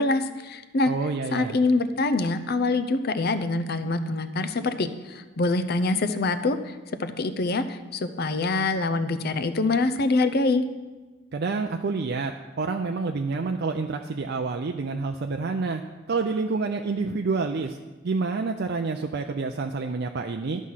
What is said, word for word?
jelas. Nah, Oh, ya saat ya. ingin bertanya, awali juga ya dengan kalimat pengantar seperti boleh tanya sesuatu, seperti itu ya, supaya lawan bicara itu merasa dihargai. Kadang aku lihat, orang memang lebih nyaman kalau interaksi diawali dengan hal sederhana. Kalau di lingkungan yang individualis, gimana caranya supaya kebiasaan saling menyapa ini